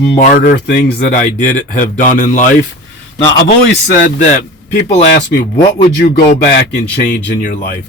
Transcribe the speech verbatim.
smarter things that I did have done in life. Now, I've always said that people ask me, what would you go back and change in your life?